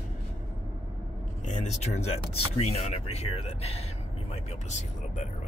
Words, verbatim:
And this turns that screen on over here that you might be able to see a little better.